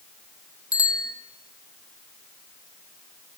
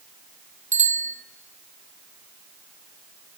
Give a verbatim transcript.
(no speech)